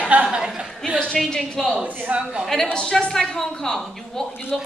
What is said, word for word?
He was changing clothes. And it was just like Hong Kong. You walk, you look